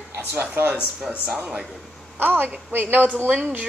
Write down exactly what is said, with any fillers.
That's what I thought it was supposed to sound like. Oh, like, wait, no, it's Lindrum.